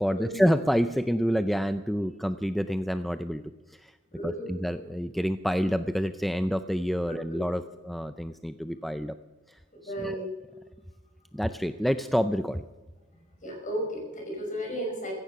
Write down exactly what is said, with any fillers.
for this five second rule again to complete the things I'm not able to, because things are uh, getting piled up because it's the end of the year and a lot of uh, things need to be piled up. So yeah, that's great. Let's stop the recording. Yeah, okay. It was a very insightful.